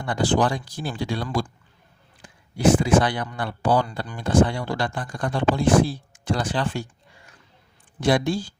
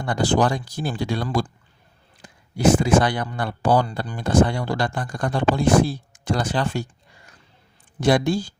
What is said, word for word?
nada suara yang kini menjadi lembut. Istri saya menelpon dan meminta saya untuk datang ke kantor polisi, jelas Syafiq. Jadi,